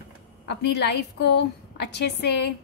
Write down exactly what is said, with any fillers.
अपनी लाइफ को अच्छे से